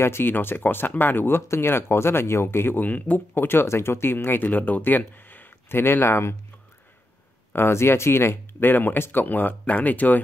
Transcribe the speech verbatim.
Chi nó sẽ có sẵn ba điều ước, tức nghĩa là có rất là nhiều cái hiệu ứng búp hỗ trợ dành cho team ngay từ lượt đầu tiên. Thế nên là uh, Gia Chi này, đây là một S cộng uh, đáng để chơi.